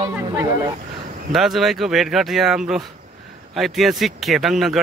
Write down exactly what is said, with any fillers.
दाजुभाइको भेटघाट यहाँ हाम्रो ऐतिहासिक खेदाङ नगर